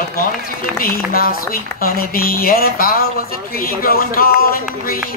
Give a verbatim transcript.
I wanted you to be my sweet honeybee, and if I was a tree growing tall and green.